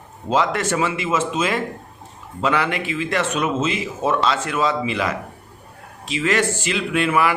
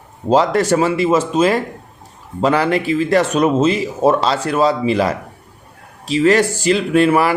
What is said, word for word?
वाद्य संबंधी वस्तुएं बनाने की विद्या सुलभ हुई और आशीर्वाद मिला कि वे शिल्प निर्माण